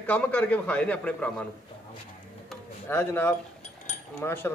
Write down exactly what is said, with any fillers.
ਕੰਮ ਕਰਕੇ ਵਿਖਾਏ ਨੇ ਆਪਣੇ ਭਰਾਵਾਂ ਨੂੰ। ਇਹ ਜਨਾਬ ਮਾਸ਼ਾਅੱਲਾ